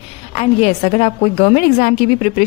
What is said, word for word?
and yes, अगर आप कोई गवर्नमेंट एग्जाम की भी प्रिपरेशन